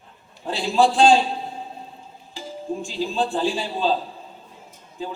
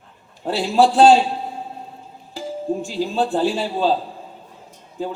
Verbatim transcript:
अरे हिम्मत नाही, तुमची हिम्मत झाली नाही बुवा.